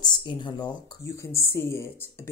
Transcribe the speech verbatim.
in her lock. You can see it a bit